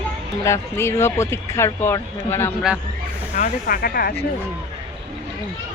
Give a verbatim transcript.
আমরা দীর্ঘ প্রতীক্ষার পর এবার আমরা আমাদের পাকাটা আছে।